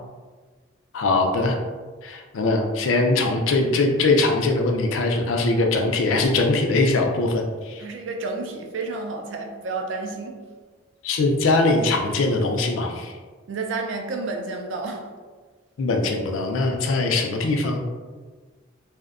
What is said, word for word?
好的，那么先从最最最常见的问题开始，它是一个整体还是整体的一小部分？它是一个整体，非常好猜，不要担心。是家里常见的东西吗？你在家里面根本见不到，根本见不到。那在什么地方？